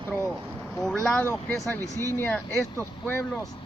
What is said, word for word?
nuestro poblado que es Abyssinia, estos pueblos